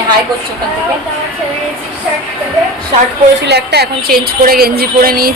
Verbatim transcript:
High করছো ওখান থেকে। শার্ট পরেছিল একটা, এখন চেঞ্জ করে গেঞ্জি পরে নিয়েছি।